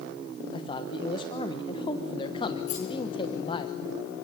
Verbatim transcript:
I thought of the English army and hoped for their coming and being taken by them.